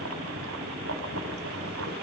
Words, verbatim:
(no speech)